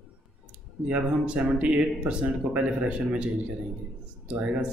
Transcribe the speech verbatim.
जी अब हम अठहत्तर परसेंट को पहले फ्रैक्शन में चेंज करेंगे तो आएगा